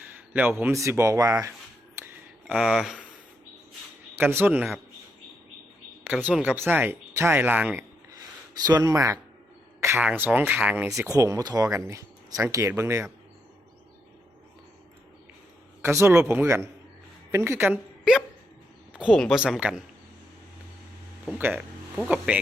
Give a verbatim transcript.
แล้วผมสิบอกว่าเอ่อกันส้นนะครับกันส้นกับไส้ใช่รางเนี่ยส่วนมากคางสองคางเนี่ยสิโค้งบ่ทอกันนี่สังเกตเบิ่งเด้อครับกันส้นรถผมคือกันเป็นคือกันเปียบโค้งบ่ซ้ำกันผมก็ผมก็แปลก